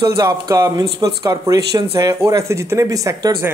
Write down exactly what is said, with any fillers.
आपका municipal corporations है और ऐसे जितने भी सेक्टर्स हैं